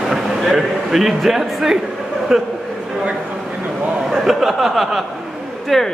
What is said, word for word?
Are you dancing? Darius.